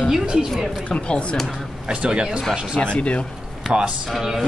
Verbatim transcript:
You teach me to play. Compulsion. I still get the special summon. Yes, you do. Toss. Uh,